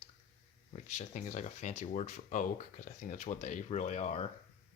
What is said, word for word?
which I think is like a fancy word for oak, because I think that's what they really are.